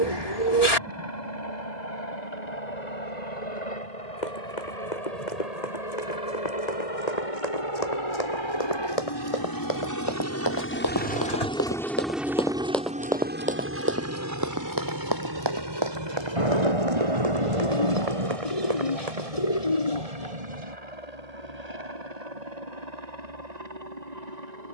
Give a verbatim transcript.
(no speech)